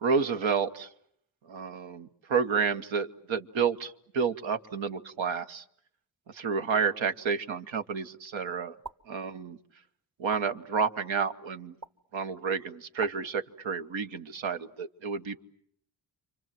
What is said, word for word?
Roosevelt um, programs that that built built up the middle class through higher taxation on companies, et cetera, um, wound up dropping out when Ronald Reagan's Treasury Secretary Reagan decided that it would be